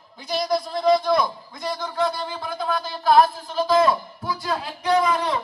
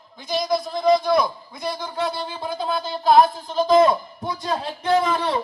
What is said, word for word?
విజయదశమి రోజు విజయ దుర్గాదేవి భరతమాత యొక్క ఆశీస్సులతో పూజ్య హెగ్డే వారు